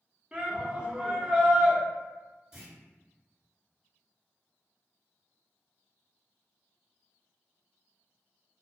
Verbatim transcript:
(no speech)